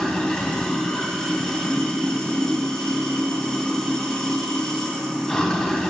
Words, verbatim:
(no speech)